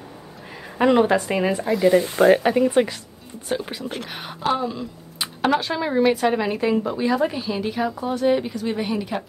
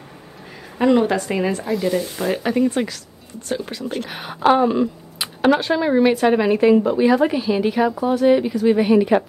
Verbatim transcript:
I don't know what that stain is. I did it, but I think it's like soap or something. Um, I'm not showing my roommate's side of anything, but we have like a handicap closet because we have a handicap